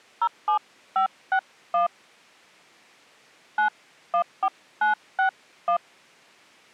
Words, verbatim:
(no speech)